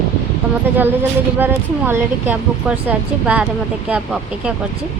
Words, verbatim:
तो मत जल्दी जल्दी जबार अच्छी। मुझे अलरेडी कैब बुक कर सारी बाहर मत कैब अपेक्षा कर